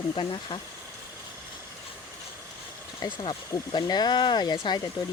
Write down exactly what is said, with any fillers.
กลุ่มกันนะคะใช้สลับกลุ่มกันเด้ออย่าใช้แต่ตัว